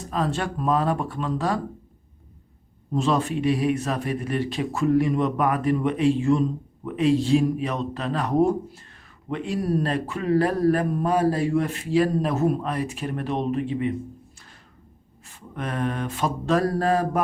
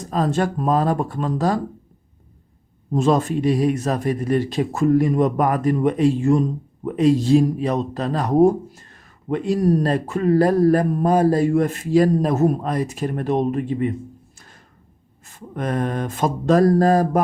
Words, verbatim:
ancak mana bakımından muzaf-ı ileyhe izafe edilir ki kullin ve ba'din ve eyyun ve eyyin yahut da nahu ve inne kullen lemma le yuveffiyennehum ayet-i kerimede olduğu gibi faddalna